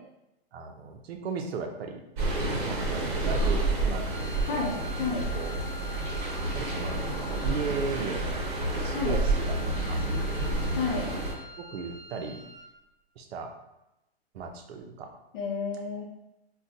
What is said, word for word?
あの人口密度がやっぱりだいぶ少なくて、はいはい、家でスペースがあって、すごくゆったりした街というか、えー、